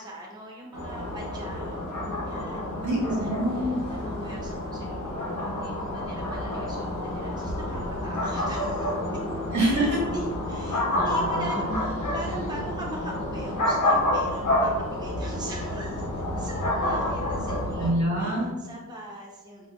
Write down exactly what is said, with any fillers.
Sa ano, yung mga padya, yan. Kasi pumapayat po sila kapag hindi naman nila malamig yung suot na nila. Tapos nakakatakot. Hindi hindi mo na parang paano ka makauwi? Gusto yung pera na ibibigay lang sa sa bahay kasi Hala. sa bus, yung